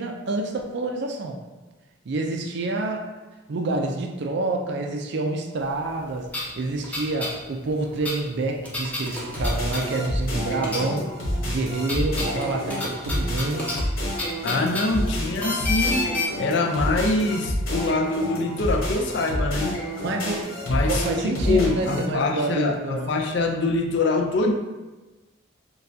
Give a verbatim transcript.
antes da polarização. E existia lugares de troca, existiam estradas, existia o povo Tremembé, que diz que eles ficavam lá, que era de Gabão, guerreiro, pra batalha com todo mundo. Ah não, tinha assim, era mais do lado do litoral, que eu saiba, né? Mas, mas faz sentido, né? A faixa, a faixa do litoral todo